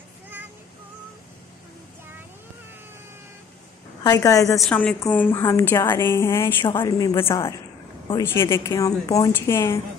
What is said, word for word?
Hi guys, अस्सलाम वालेकुम। हम जा रहे हैं शालमी बाज़ार और ये देखें हम पहुंच गए हैं।